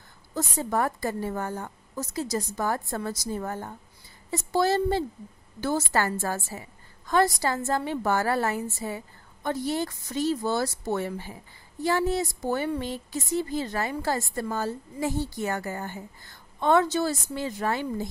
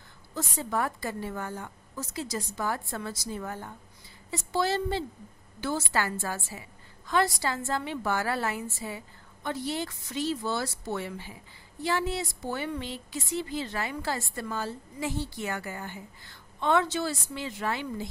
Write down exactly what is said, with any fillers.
उससे बात करने वाला, उसके जज्बात समझने वाला। इस पोएम में दो स्टैंजाज हैं। हर स्टैंजा में बारह लाइंस है और ये एक फ्री वर्स पोएम है, यानी इस पोएम में किसी भी राइम का इस्तेमाल नहीं किया गया है, और जो इसमें राइम नहीं